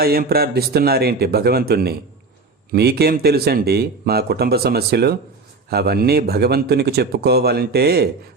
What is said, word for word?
ఏం ప్రార్థిస్తున్నారేంటి భగవంతుణ్ణి? మీకేం తెలుసండి మా కుటుంబ సమస్యలు? అవన్నీ భగవంతునికి చెప్పుకోవాలంటే